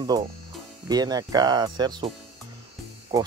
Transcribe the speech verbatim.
Viene acá a hacer su